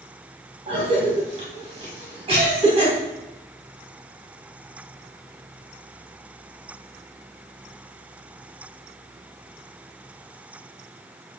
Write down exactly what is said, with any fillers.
(no speech)